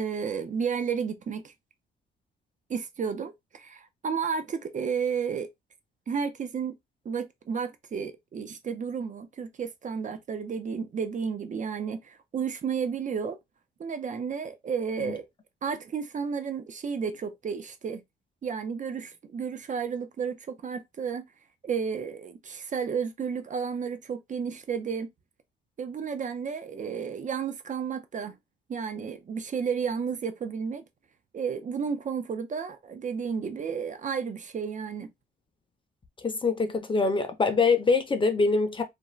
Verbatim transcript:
e, bir yerlere gitmek istiyordum. Ama artık e, herkesin vak- vakti, işte durumu, Türkiye standartları dediğin, dediğin gibi yani uyuşmayabiliyor. Bu nedenle Evet. e, artık insanların şeyi de çok değişti. Yani görüş görüş ayrılıkları çok arttı. E, kişisel özgürlük alanları çok genişledi. Ve bu nedenle e, yalnız kalmak da yani bir şeyleri yalnız yapabilmek e, bunun konforu da dediğin gibi ayrı bir şey yani. Kesinlikle katılıyorum. Ya, be- be- belki de benim